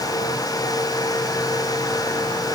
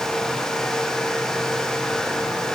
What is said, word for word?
(no speech)